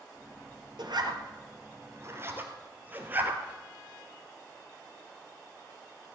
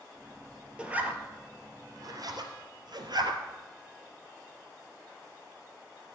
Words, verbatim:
(no speech)